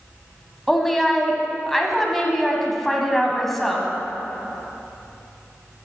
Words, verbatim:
Only I I thought maybe I could fight it out myself.